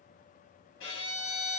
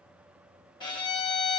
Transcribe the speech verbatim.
(no speech)